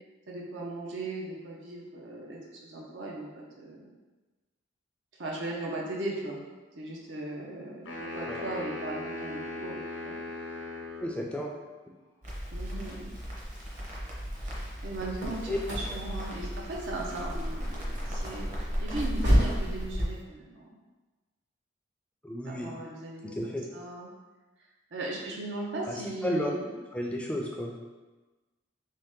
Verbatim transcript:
Tu as de quoi manger, de quoi vivre, heu, d'être sous un toit, ils vont pas te enfin, je veux dire, ils vont pas t'aider, tu vois? C'est juste, heu, il y a pas de toit, mais il y a pas quelqu'un de dispo, tu vois? Exactement. Mmh, mmh mh. Et maintenant tu es sur un et en fait, c'est un c'est un, mmh, c'est ils vivent une vie un peu démesurée quand même, hein. Oui, oui, Avoir des tout habitants à comme fait. ça. Heu, je je me demande pas Bah, c'est pas leur si naturel des choses, quoi.